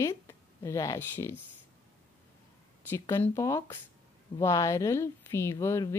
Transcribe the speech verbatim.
with rashes. Chickenpox, viral fever with